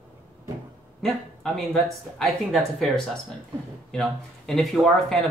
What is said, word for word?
Yeah, I mean, that's, I think that's a fair assessment, you know, and if you are a fan of